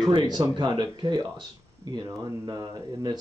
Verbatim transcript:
create some kind of chaos, you know, and uh, and it's